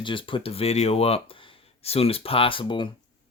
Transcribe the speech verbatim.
just put the video up as soon as possible.